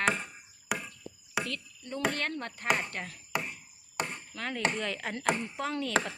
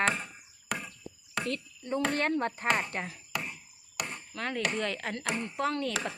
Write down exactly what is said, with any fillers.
ติดโรงเรียนวัดธาตุจ้ะมาเรื่อยๆอันอันป้องนี่ประ